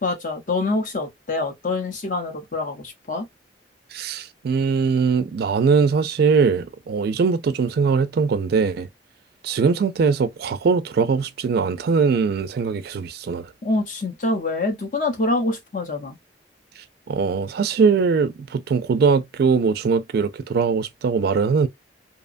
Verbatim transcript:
맞아. 너는 혹시 어때? 어떤 시간으로 돌아가고 싶어? 음, 나는 사실 어, 이전부터 좀 생각을 했던 건데 지금 상태에서 과거로 돌아가고 싶지는 않다는 생각이 계속 있어, 나는. 어, 진짜 왜? 누구나 돌아가고 싶어 하잖아. 어, 사실 보통 고등학교, 뭐 중학교 이렇게 돌아가고 싶다고 말을 하는